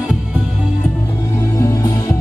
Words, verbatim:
(no speech)